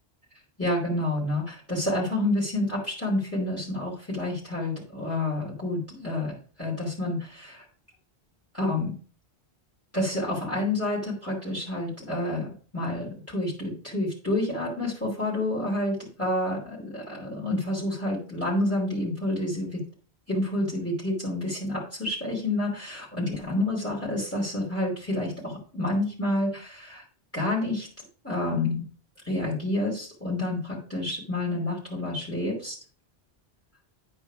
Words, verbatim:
Ja, genau, ne? Dass du einfach 'n bisschen Abstand findest und auch vielleicht halt, äh, gut, äh, äh, dass man ähm, dass du auf einen Seite praktisch halt, äh, mal durch du tief durchatmest, bevor du halt, äh, äh und versuchst halt langsam die Impulsivi Impulsivität so 'n bisschen abzuschwächen, ne? Und die andere Sache ist, dass du halt vielleicht auch manchmal gar nicht, ähm, reagierst und dann praktisch mal 'ne Nacht drüber schläfst